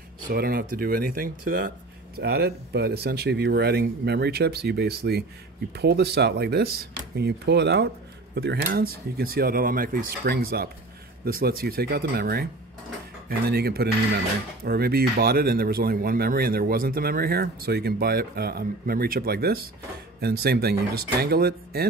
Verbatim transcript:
So I don't have to do anything to that to add it, but essentially if you were adding memory chips, you basically, you pull this out like this. When you pull it out with your hands, you can see how it automatically springs up. This lets you take out the memory, and then you can put a new memory. Or maybe you bought it and there was only one memory and there wasn't the memory here, so you can buy a, a memory chip like this, and same thing, you just dangle it in.